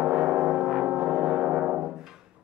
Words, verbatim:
(no speech)